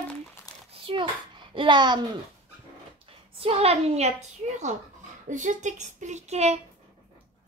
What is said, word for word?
sur la, sur la miniature, je t'expliquais